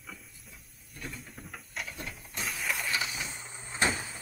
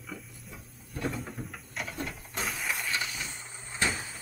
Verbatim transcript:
(no speech)